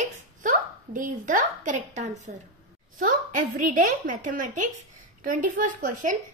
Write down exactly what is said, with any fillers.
So D is the correct answer. So everyday mathematics twenty-first question,